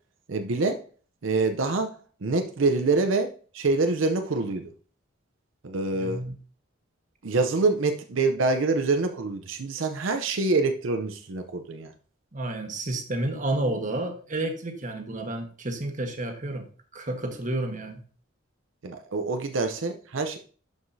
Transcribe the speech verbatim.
e, bile e, daha net verilere ve şeyler üzerine kuruluydu. E, yazılı met belgeler üzerine kuruluydu. Şimdi sen her şeyi elektronun üstüne kurdun yani. Aynen. Sistemin ana odağı elektrik yani. Buna ben kesinlikle şey yapıyorum. Katılıyorum yani. Ya, o, o giderse her şey